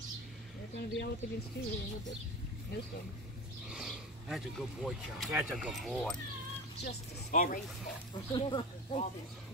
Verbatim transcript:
They're going to be all up against you a little bit. Most of them. That's a good boy, Chuck. That's a good boy. Just disgraceful. All these